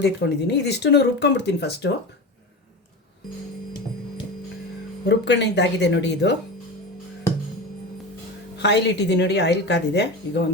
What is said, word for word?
ಇಟ್ಕೊಂಡಿದ್ದೀನಿ. ಇದಿಷ್ಟು ರುಬ್ಕೊಂಡ್ಬಿಡ್ತೀನಿ. ಫಸ್ಟು ರುಬ್ಕೊಂಡಿದ್ದಾಗಿದೆ ನೋಡಿ. ಇದು ಆಯಿಲ್ ಇಟ್ಟಿದ್ದೀನಿ ನೋಡಿ, ಆಯಿಲ್ ಕಾದಿದೆ. ಈಗ